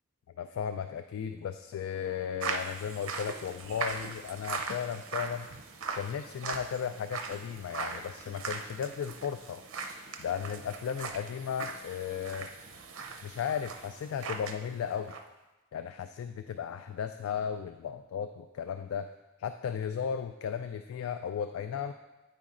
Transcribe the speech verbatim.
انا فاهمك اكيد، بس آه، يعني زي ما قلت لك والله انا فعلا فعلا كان نفسي ان انا اتابع حاجات قديمه يعني، بس ما كانش جات لي الفرصه. لان الافلام القديمه آه، مش عارف، حسيتها هتبقى ممله قوي. يعني حسيت بتبقى احداثها واللقطات والكلام ده، حتى الهزار والكلام اللي فيها هو اي نعم.